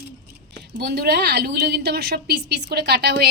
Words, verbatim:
বন্ধুরা আলুগুলো কিন্তু আমার সব পিস পিস করে কাটা হয়ে